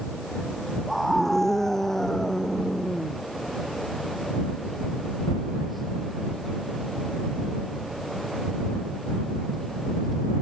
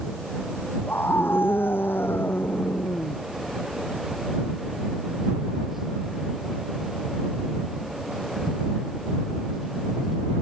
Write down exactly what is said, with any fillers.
(no speech)